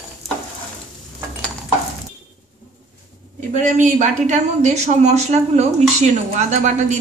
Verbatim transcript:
এবারে আমি এই বাটিটার মধ্যে সব মশলাগুলো মিশিয়ে নেব। আদা বাটা দিয়ে